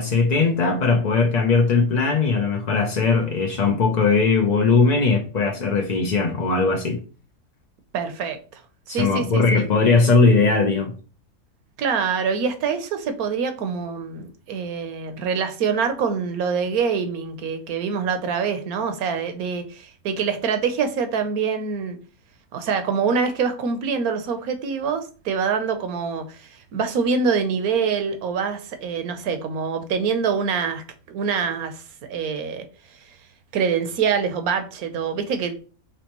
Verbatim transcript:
setenta para poder cambiarte el plan y a lo mejor hacer eh, ya un poco de volumen y después hacer definición o algo así. Perfecto. Se Sí, me sí, sí, ocurre que sí. podría ser lo ideal, digamos. Claro, y hasta eso se podría como eh, relacionar con lo de gaming que, que vimos la otra vez, ¿no? O sea, de, de- de que la estrategia sea también, o sea, como una vez que vas cumpliendo los objetivos, te va dando como, vas subiendo de nivel o vas, eh, no sé, como obteniendo unas, unas eh, credenciales o budget, o viste que